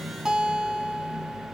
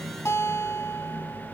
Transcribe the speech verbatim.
(no speech)